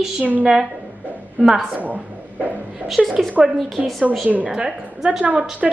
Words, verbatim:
i zimne masło. Wszystkie składniki są zimne. Tak? Zaczynam od czterech